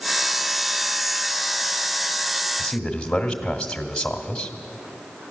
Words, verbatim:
See that his letters pass through this office.